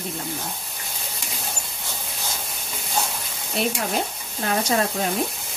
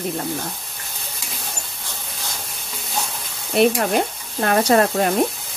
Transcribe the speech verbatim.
দিলাম না। এইভাবে নাড়াচাড়া করে আমি